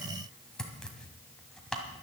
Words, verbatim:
(no speech)